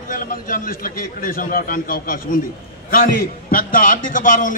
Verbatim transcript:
వేల మంది జర్నలిస్టులకి అక్రిడిటేషన్ రావడానికి అవకాశం ఉంది. కానీ పెద్ద ఆర్థిక భారం